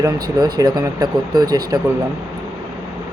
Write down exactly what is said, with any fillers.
যেরকম ছিল সেরকম একটা করতেও চেষ্টা করলাম।